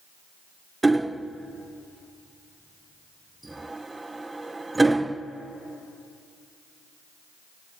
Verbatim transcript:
(no speech)